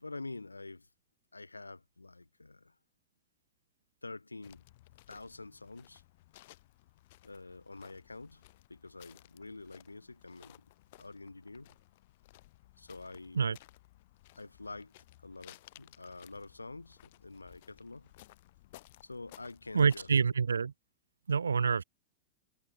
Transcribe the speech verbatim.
But I mean, I've I have like uh, thirteen thousand songs uh, on my account because I really like music. I'm an audio engineer, so I Right. I've liked a lot of uh, a lot of songs in my catalog. So I can Wait, so you mean the the owner of